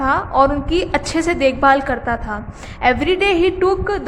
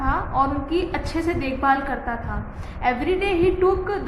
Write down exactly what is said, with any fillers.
था और उनकी अच्छे से देखभाल करता था। एवरी डे ही टुक